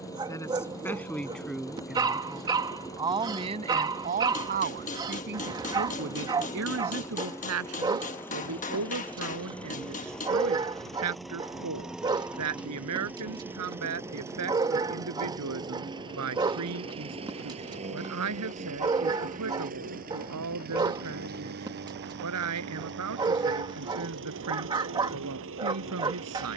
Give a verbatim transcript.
That is especially true in our home. All men and all power seeking to cope with this irresistible passion will be overthrown and destroyed. Chapter four. That the Americans combat the effects of individualism by free institutions. What I have said is applicable to all democratic nations. What I am about to say concerns the Prince alone. Flee from his sight.